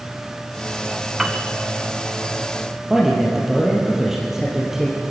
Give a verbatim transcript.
Finding that the bone of the bush is had been taken